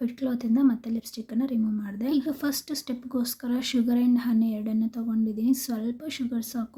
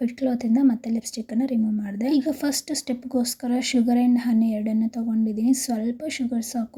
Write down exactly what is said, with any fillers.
Vet ಕ್ಲಾತಿಂದ ಮತ್ತೆ ಲಿಪ್ಸ್ಟಿಕ್ಕನ್ನು remove ಮಾಡಿದೆ. ಈಗ ಫಸ್ಟ್ ಸ್ಟೆಪ್ಗೋಸ್ಕರ ಶುಗರ್ ಆ್ಯಂಡ್ ಹನಿ ಎರಡನ್ನು ತೊಗೊಂಡಿದ್ದೀನಿ. ಸ್ವಲ್ಪ ಶುಗರ್ ಸಾಕು.